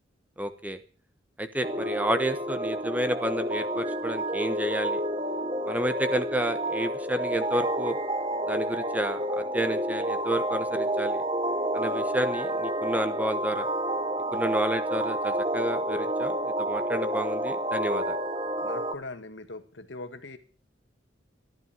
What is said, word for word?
Okay. అయితే మరి ఆడియన్స్‌తో నిజమైన బంధం ఏర్పరచుకోవడానికి ఏం జేయాలి? మనమైతే గనుక ఏ విషయాన్ని ఎంతవరకు దాని గురించి ఆహ్, అధ్యయనం చేయాలి? ఎంతవరకు అనుసరించాలి? అన్న విషయాన్ని నీకున్న అనుభవాల ద్వారా, నీకున్న నాలెడ్జ్ ద్వారా చాలా చక్కగా వివరించావు. నీతో మాట్లాడడం బాగుంది. ధన్యవాదాలు. నాకు కూడా అండి. మీతో ప్రతి ఒక్కటి